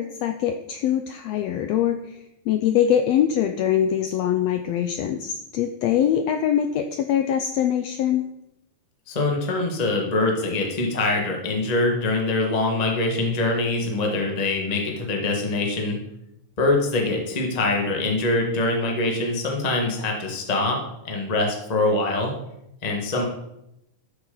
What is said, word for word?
that get too tired, or maybe they get injured during these long migrations. Do they ever make it to their destination? So, in terms of birds that get too tired or injured during their long migration journeys and whether they make it to their destination, birds that get too tired or injured during migration sometimes have to stop and rest for a while, and some